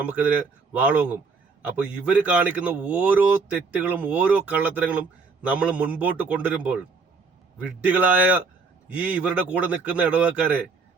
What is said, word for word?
നമുക്കെതിരെ വാളോങ്ങും. അപ്പോൾ ഇവർ കാണിക്കുന്ന ഓരോ തെറ്റുകളും ഓരോ കള്ളത്തരങ്ങളും നമ്മൾ മുൻപോട്ട് കൊണ്ടുവരുമ്പോൾ വിഡ്ഢികളായ ഈ ഇവരുടെ കൂടെ നിൽക്കുന്ന ഇടവക്കാരെ